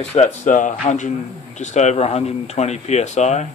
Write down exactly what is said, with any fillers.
So that's uh, one hundred, just over one hundred twenty P S I.